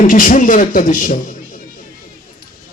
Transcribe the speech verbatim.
কি সুন্দর একটা দৃশ্য।